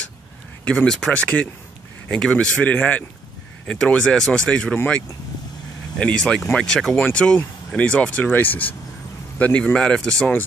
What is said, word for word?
give him his press kit, and give him his fitted hat, and throw his ass on stage with a mic. And he's like, mic checker one, two, and he's off to the races. Doesn't even matter if the song's